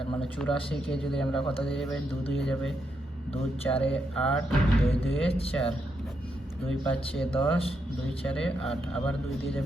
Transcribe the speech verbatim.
মানে চুরাশিকে যদি আমরা কত দিয়ে যাবে, দু দুয়ে যাবে, দু চারে আট, দুই দুয়ে চার, দুই পাঁচে দশ, দুই চারে আট, আবার দুই দিয়ে যাবে